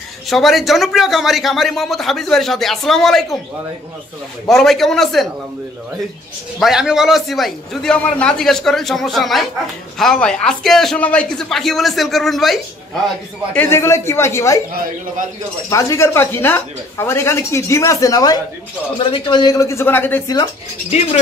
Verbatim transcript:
সবারই জনপ্রিয় খামারি খামারি মোহাম্মদ হাফিজ ভাইয়ের সাথে। আসসালামু আলাইকুম। ওয়ালাইকুম আসসালাম ভাই। বড় ভাই কেমন আছেন? আলহামদুলিল্লাহ ভাই। ভাই আমি ভালো আছি ভাই, যদিও আমার না জিজ্ঞেস করেন সমস্যা নাই। হ্যাঁ ভাই, আজকে শুনলাম ভাই কিছু পাখি বলে সেল করবেন ভাই। হ্যাঁ কিছু পাখি। এই যেগুলো কি পাখি ভাই? হ্যাঁ এগুলো বাজিকার পাখি। বাজিকার পাখি না? আবার এখানে কি ডিম আছে না ভাই? আপনারা দেখতে পাচ্ছেন এগুলো কিছুক্ষণ আগে দেখছিলাম ডিম।